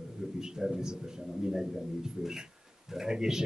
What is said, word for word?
ők is természetesen a mi negyvennégy fős egészség